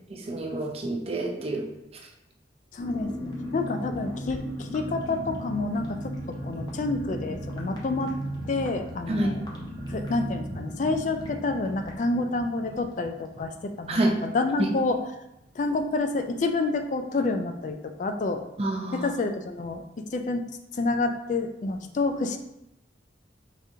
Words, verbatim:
リスニングを聞いてっていう。そうですね。なんか多分聞き、聞き方とかもなんかちょっとこのチャンクでそのまとまってあの、はい、なんていうんですかね、最初って多分なんか単語単語で取ったりとかしてたものが、はい、だんだんこう、はい、単語プラス一文でこう取るようになったりとか、あと下手するとその一文つながっての人を不思